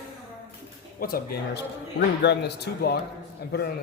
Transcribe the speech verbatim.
What's up, gamers? We're going to be grabbing this two block and put it on